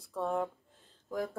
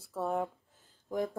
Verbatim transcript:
Scarf. Welcome